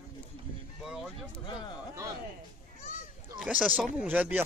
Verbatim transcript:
Là, ça sent bon, j'ai hâte de bien.